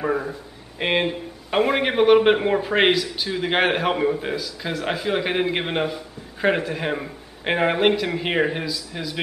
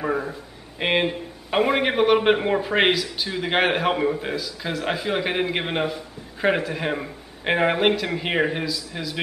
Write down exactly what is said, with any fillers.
burner. And I want to give a little bit more praise to the guy that helped me with this, because I feel like I didn't give enough credit to him. And I linked him here, his, his video.